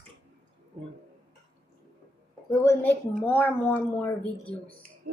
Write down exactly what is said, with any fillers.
We will make more, more, more videos.